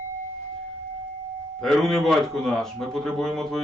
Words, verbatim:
Перуне, батько наш, ми потребуємо твоєї